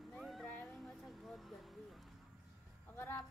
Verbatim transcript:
मेरी ड्राइविंग में सब बहुत गंदी है। अगर आप